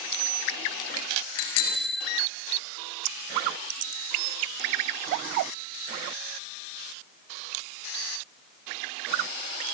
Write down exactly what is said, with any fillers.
(no speech)